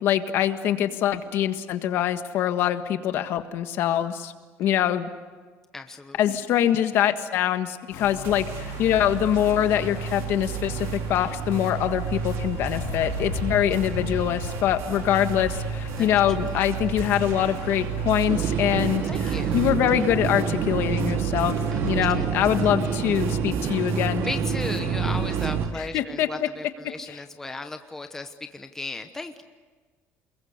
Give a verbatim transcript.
Like, I think it's, like, de-incentivized for a lot of people to help themselves, you know, as Absolutely. strange as that sounds, because, like, you know, the more that you're kept in a specific box, the more other people can benefit. It's very individualist, but regardless, you That is know, true. I think you had a lot of great points, and Thank you. you were very good at articulating yourself, you know? I would love to speak to you again. Me too. You're always a pleasure and wealth of information as well. I look forward to us speaking again. Thank you.